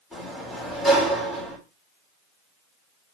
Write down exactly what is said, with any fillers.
(no speech)